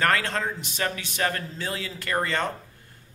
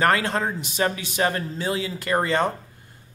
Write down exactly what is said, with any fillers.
nine hundred seventy-seven million carry out.